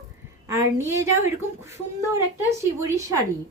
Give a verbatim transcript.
আর নিয়ে যাও এরকম সুন্দর একটা শিবরির শাড়ি।